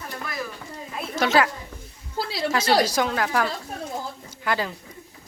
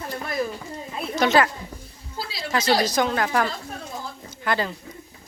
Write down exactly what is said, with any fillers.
tolta, hasil disong napam, hadeng.